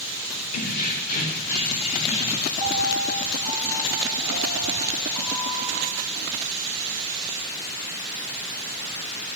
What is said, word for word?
(no speech)